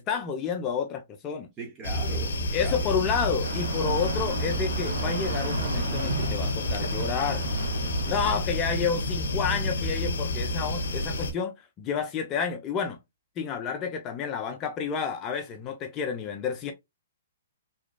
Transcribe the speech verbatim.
están jodiendo a otras personas. Sí, claro. Eso claro. por un lado. Y por otro es de que va a llegar un momento en el que te va a tocar llorar. No, que ya llevo cinco años, que ya llevo, porque esa, esa cuestión lleva siete años. Y bueno, sin hablar de que también la banca privada a veces no te quiere ni vender cien